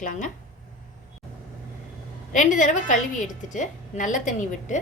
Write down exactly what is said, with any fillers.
எடுத்துக்கலாங்க. ரெண்டு தடவை கழுவி எடுத்துட்டு நல்ல தண்ணி விட்டு